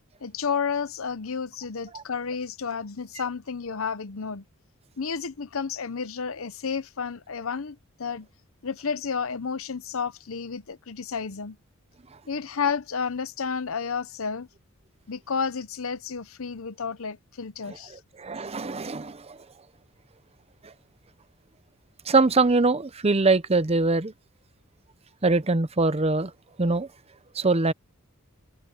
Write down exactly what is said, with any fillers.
A chorus uh, gives you the courage to admit something you have ignored. Music becomes a mirror, a safe one, a one that reflects your emotions softly with criticism. It helps understand uh, yourself because it lets you feel without like filters. Some song, you know, feel like uh, they were written for, uh, you know, soul